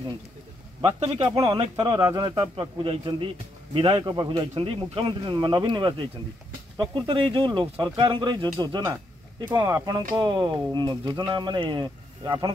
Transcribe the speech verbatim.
वास्तविक आपण अनेक थर राजनेता पाखु जाइछन्ती विधायक पाखु जाइछन्ती मुख्यमंत्री नवीन निवास जाइछन्ती प्रकृत रे जो सरकार जो योजना ये कौन आपण योजना माने आपण